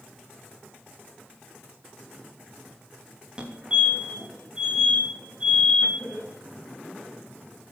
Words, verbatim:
(no speech)